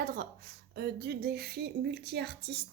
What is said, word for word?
cadre euh, du défi multi-artiste